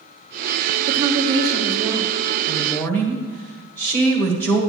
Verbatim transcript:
The congregation was wrong. In the morning, she with Joel